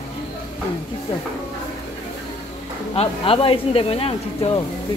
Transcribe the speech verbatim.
응, 직접. 아, 아바 있는데 그냥 직접.